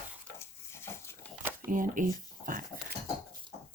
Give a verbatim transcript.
and a five.